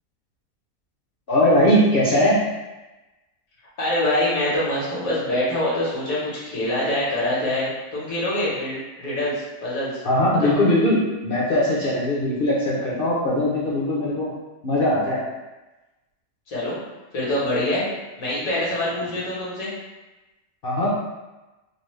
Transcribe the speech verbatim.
और भाई कैसा है? अरे भाई मैं तो मस्त हूँ। बस बैठा हुआ तो सोचा कुछ खेला जाए, करा जाए। तुम खेलोगे रिडल्स पजल्स? हाँ हाँ, बताओ। बिल्कुल बिल्कुल। मैं तो ऐसे चैलेंजेस बिल्कुल एक्सेप्ट करता हूँ और पजल्स में तो बिल्कुल मेरे को मजा आता है। चलो, फिर तो बढ़िया है। मैं ही पहले सवाल पूछ लेता हूँ तुमसे। हाँ हाँ।